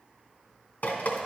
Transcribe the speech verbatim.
(no speech)